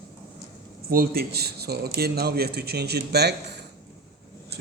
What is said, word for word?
voltage. So okay, now we have to change it back.